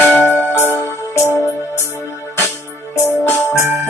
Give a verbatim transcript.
(no speech)